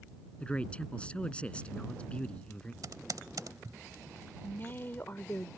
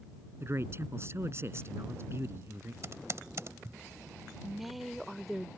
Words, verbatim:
The great temple still exists in all its beauty and great. Nay, are there